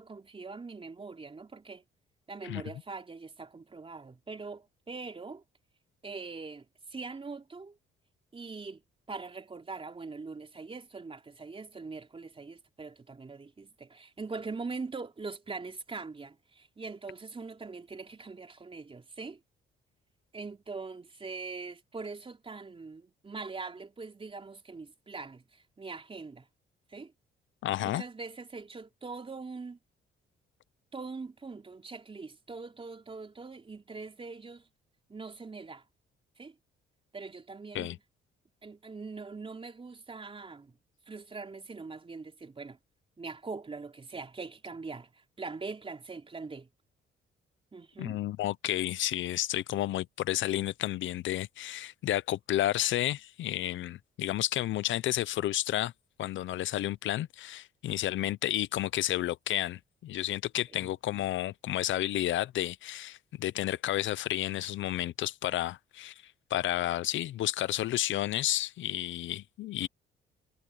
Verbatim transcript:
confío a mi memoria, ¿no? Porque la memoria Ujú. falla y está comprobado. Pero, pero eh, sí anoto y para recordar, ah, bueno, el lunes hay esto, el martes hay esto, el miércoles hay esto, pero tú también lo dijiste. En cualquier momento los planes cambian y entonces uno también tiene que cambiar con ellos, ¿sí? Entonces, por eso tan maleable, pues digamos que mis planes, mi agenda, ¿sí? Ajá. Muchas veces he hecho todo un, todo un punto, un checklist, todo, todo, todo, todo, y tres de ellos no se me da, ¿sí? Pero yo también Ok. en- en- no, no me gusta frustrarme, sino más bien decir, bueno, me acoplo a lo que sea, que hay que cambiar. Plan B, plan C, plan D. Ujú. Mm, ok, sí, estoy como muy por esa línea también de, de acoplarse. Em, digamos que mucha gente se frustra cuando no le sale un plan inicialmente y como que se bloquean. Y yo siento que tengo como, como esa habilidad de, de tener cabeza fría en esos momentos para, para, sí, buscar soluciones y